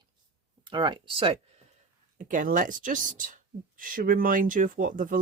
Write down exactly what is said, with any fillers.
All right, so again, let's just should remind you of what the